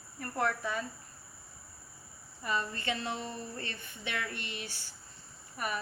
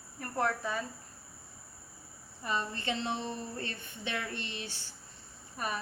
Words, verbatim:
important. Uh, we can know if there is uh,